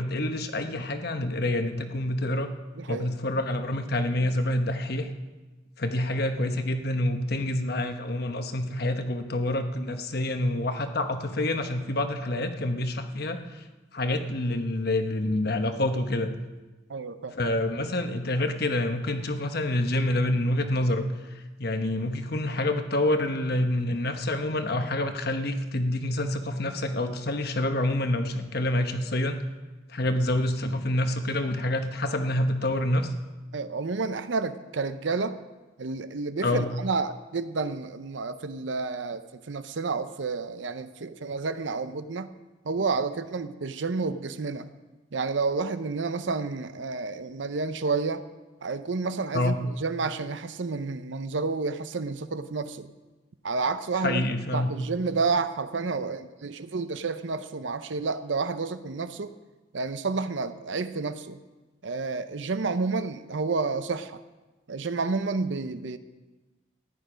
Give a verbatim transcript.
ما تقلش أي حاجة عن القراية، إن أنت تكون بتقرا دي أو حقيقة. بتتفرج على برامج تعليمية شبه الدحيح. فدي حاجة كويسة جدا وبتنجز معاك عموما أصلا في حياتك وبتطورك نفسيا وحتى عاطفيا، عشان في بعض الحلقات كان بيشرح فيها حاجات لل- للعلاقات وكده. ايوه فعلا. فمثلا انت غير كده ممكن تشوف مثلا الجيم ده من وجهة نظرك، يعني ممكن يكون حاجة بتطور ال- النفس عموما، أو حاجة بتخليك تديك مثلا ثقة في نفسك، أو تخلي الشباب عموما لو مش هتكلم عليك شخصيا، حاجة بتزود الثقة في النفس وكده، ودي حاجة تتحسب إنها بتطور النفس. أيوة. عموما احنا رج- كرجاله، ال- اللي بيفرق اه. معانا جدا م- في ال- في في نفسنا او في يعني في في مزاجنا او مودنا، هو علاقتنا بالجيم وبجسمنا. يعني لو واحد مننا مثلا آه، مليان شويه، هيكون مثلا عايز ينزل اه. الجيم عشان يحسن من منظره ويحسن من ثقته في نفسه. على عكس واحد مثلا حقيقي بتاع في فعلا. الجيم ده، حرفيا هو اللي يشوفه ده شايف نفسه وما اعرفش ايه، لا ده واحد واثق من نفسه، يعني يصلح م- عيب في نفسه. آه، الجيم عموما هو صحة. الجيم عموما بي بي